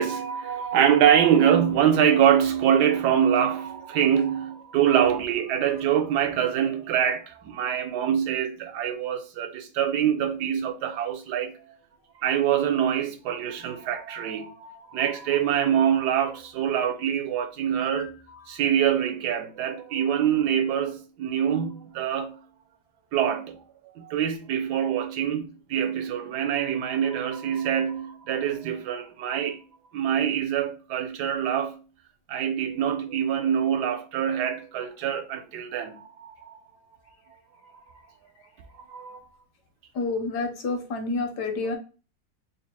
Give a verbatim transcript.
I am dying. uh, Once I got scolded from laughing too loudly at a joke my cousin cracked. My mom said I was uh, disturbing the peace of the house like I was a noise pollution factory. Next day, my mom laughed so loudly watching her serial recap that even neighbors knew the plot twist before watching the episode. When I reminded her, she said, "That is different. My my is a culture laugh. I did not even know laughter had culture until then." Oh, that's so funny of Eddie.